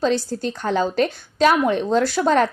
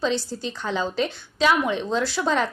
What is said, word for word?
परिस्थिती खालावते, त्यामुळे वर्षभरात